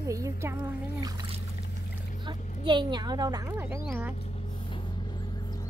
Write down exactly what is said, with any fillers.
Bị vô trong cả nhà. Dây nhợ đâu đẳng rồi cả nhà ơi.